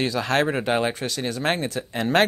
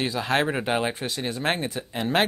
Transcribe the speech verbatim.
use a hybrid of dielectricity as a magnet and magnet